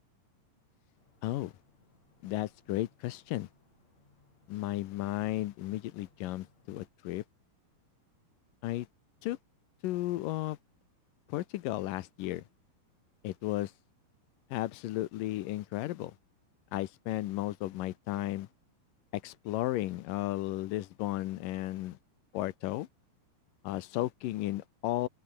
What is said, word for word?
Oh, that's great question. My mind immediately jumps to a trip I took to uh, Portugal last year. It was absolutely incredible. I spent most of my time exploring uh, Lisbon and Porto, uh, soaking in all